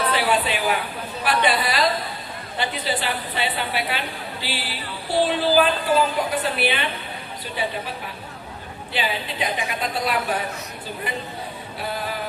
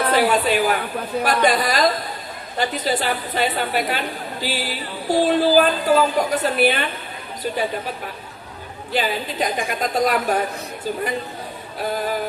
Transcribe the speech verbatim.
sewa-sewa. Padahal tadi sudah saya sampaikan di puluhan kelompok kesenian sudah dapat Pak. Ya, tidak ada kata terlambat, cuman uh,